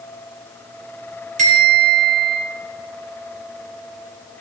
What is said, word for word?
(no speech)